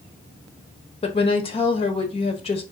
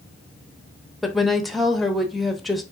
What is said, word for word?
But when I tell her what you have just